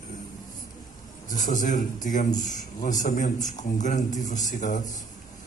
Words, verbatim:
de fazer, digamos, lançamentos com grande diversidade,